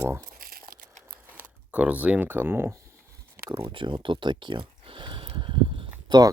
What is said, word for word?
корзинка, ну, коротше, ото таке. Так,